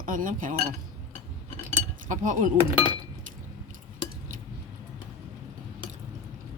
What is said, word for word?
เอาน้ำแข็งออกก่อนเอาพออุ่นๆ